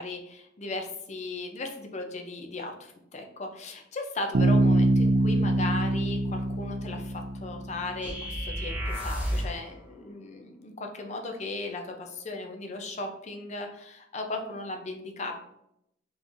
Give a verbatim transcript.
diversi diverse tipologie di di outfit, ecco. C'è stato però un momento in cui magari qualcuno te l'ha fatto notare e questo ti è pesato? Cioè, mhmm, in qualche modo che la tua passione, quindi lo shopping, uhm, qualcuno l'abbia indica